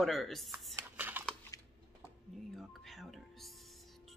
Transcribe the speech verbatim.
Powders. New York powders.